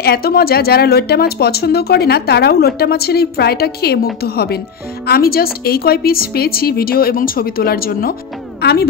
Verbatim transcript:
এত মজা, যারা লইট্টা মাছ পছন্দ করে না তারাও লইট্টা মাছের এই ফ্রাইটা খেয়ে মুগ্ধ হবেন। আমি জাস্ট এই কয় পিস পেয়েছি ভিডিও এবং ছবি তোলার জন্য। আমি